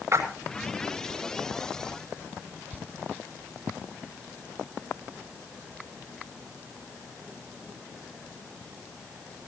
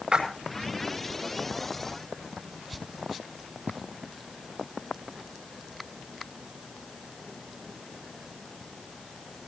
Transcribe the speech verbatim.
(no speech)